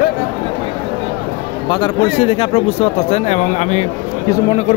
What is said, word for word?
বাজার পরিস্থিতি দেখে আপনারা বুঝতে পারতেছেন এবং আমি কিছু মনে করি